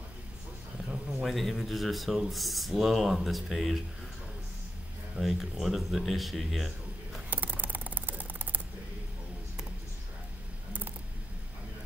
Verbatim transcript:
I don't know why the images are so slow on this page. Like, what is the issue here?